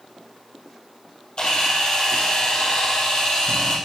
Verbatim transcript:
(no speech)